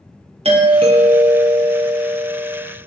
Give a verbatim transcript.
(no speech)